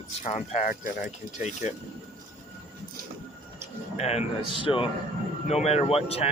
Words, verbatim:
It's compact and I can take it. And it's still, no matter what channel